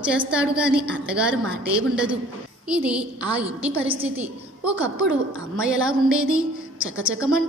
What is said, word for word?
చేస్తాడు గాని అత్తగారు మాటే ఉండదు. ఇది ఆ ఇంటి పరిస్థితి. ఒకప్పుడు అమ్మ ఎలా ఉండేది? చకచకమంటూ